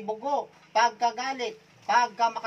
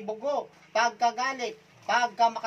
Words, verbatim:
bugo, pagkagalit, pagka